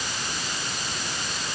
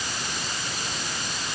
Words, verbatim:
(no speech)